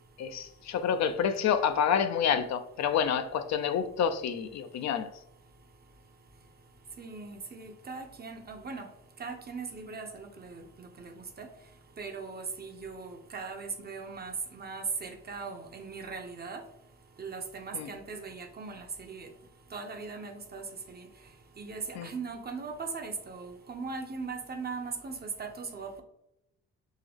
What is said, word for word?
Es, yo creo que el precio a pagar es muy alto, pero bueno, es cuestión de gustos y, y opiniones. Sí, sí, cada quien, ah, bueno, cada quien es libre de hacer lo que le, lo que le guste, pero sí yo cada vez veo más, más cerca o en mi realidad los temas que Mm. antes veía como en la serie. Toda la vida me ha gustado esa serie y yo decía, ay Mm. no, ¿cuándo va a pasar esto? ¿Cómo alguien va a estar nada más con su estatus o va a